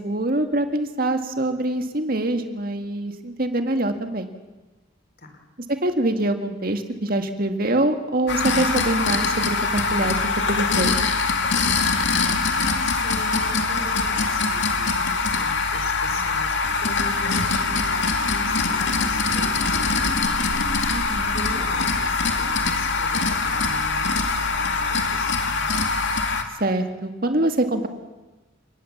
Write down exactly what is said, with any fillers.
seguro para pensar sobre si mesma e se entender melhor também. Tá. Você quer dividir algum texto que já escreveu ou só quer saber mais sobre compartilhar esse tipo de coisa? Sim, eu queria, assim, compartilhar textos pessoais, porque às vezes eu fico com vontade de mostrar essas coisas, sabe, Uhum. privadas, que eu considero para mim, assim, de uma pessoa. Certo. Quando você compartilha